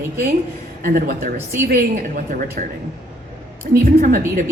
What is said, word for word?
making, and then what they're receiving and what they're returning. And even from a B two B